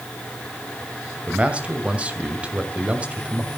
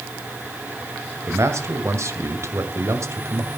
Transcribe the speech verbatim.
The master wants you to let the youngster come up.